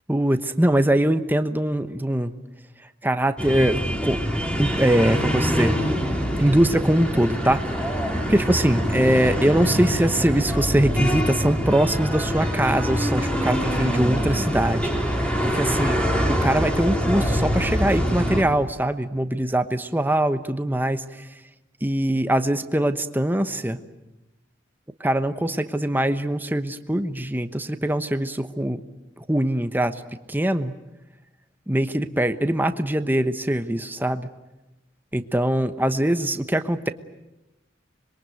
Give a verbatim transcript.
Puts, não, mas aí eu entendo de um, de um caráter, co- é, como eu posso dizer, indústria como um todo, tá? Porque, tipo assim, é, eu não sei se esses serviços que você requisita são próximos da sua casa ou são, tipo, o cara que vem de outra cidade. Porque, assim, o cara vai ter um custo só pra chegar aí com o material, sabe? Mobilizar pessoal e tudo mais. E, às vezes, pela distância, o cara não consegue fazer mais de um serviço por dia. Então, se ele pegar um serviço ru- ruim, entre aspas, pequeno, meio que ele perde, ele mata o dia dele de serviço, sabe? Então, às vezes, o que acontece.